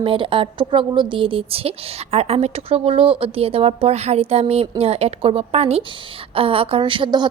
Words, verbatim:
আমের টুকরোগুলো দিয়ে দিচ্ছি। আর আমের টুকরোগুলো দিয়ে দেওয়ার পর হাঁড়িতে আমি অ্যাড করব পানি, কারণ সেদ্ধ